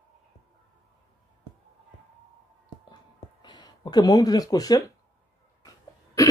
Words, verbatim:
Okay, moving to this question.